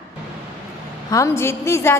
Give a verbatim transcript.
हम जितनी ज़्यादा